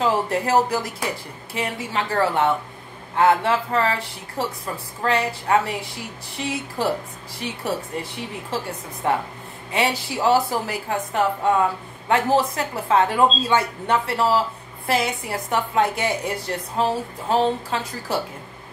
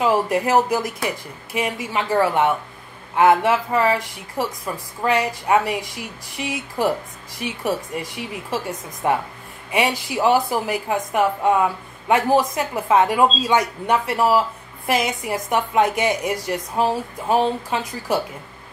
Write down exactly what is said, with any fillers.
So the Hillbilly Kitchen. Can't leave my girl out. I love her. She cooks from scratch. I mean, she she cooks. She cooks. And she be cooking some stuff. And she also make her stuff um like more simplified. It don't be like nothing all fancy and stuff like that. It's just home home country cooking.